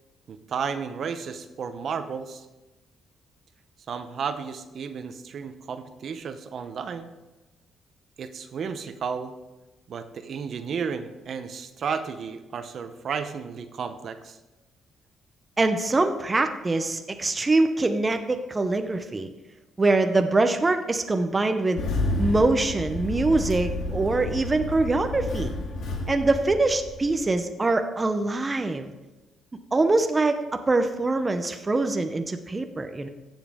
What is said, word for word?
and timing races for marbles. Some hobbyists even stream competitions online. It's whimsical, but the engineering and strategy are surprisingly complex. And some practice extreme kinetic calligraphy, where the brushwork is combined with motion, music, or even choreography. And the finished pieces are alive, almost like a performance frozen into paper, you know.